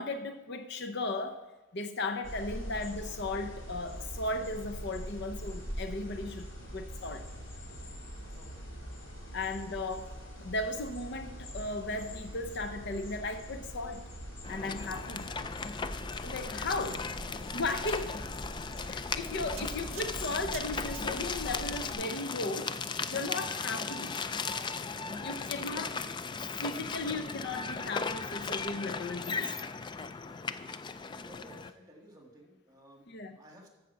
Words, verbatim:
wanted to quit sugar, they started telling that the salt uh, salt is the faulty one, so everybody should quit salt. And uh, there was a moment uh, where people started telling that I quit salt and I'm happy. Like how? Why? If you if you quit salt and if your sodium level is very low, you're not happy. You cannot physically you cannot be happy if your sodium level is low. Can I tell you something? Um, Yeah. I have